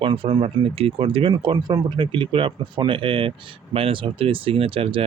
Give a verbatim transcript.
Confirm বাটনে click করে দেবেন। কনফার্ম বাটনে ক্লিক করে আপনার ফোনে বাইন্যান্স ওয়েব থ্রি সিগনেচার যা